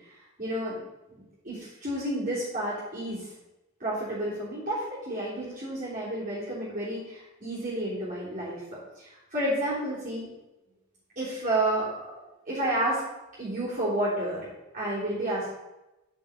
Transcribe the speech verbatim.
You know, if choosing this path is profitable for me, definitely I will choose and I will welcome it very easily into my life. For example, see, if uh, if I ask you for water, I will be asked